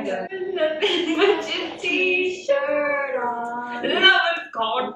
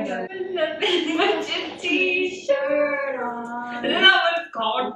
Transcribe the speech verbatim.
Nothing but your t-shirt on. That was called